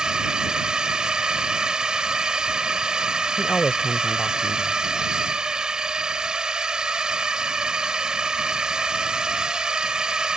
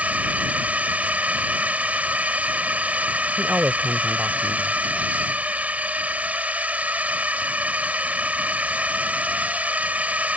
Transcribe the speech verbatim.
He always comes on Boxing Day.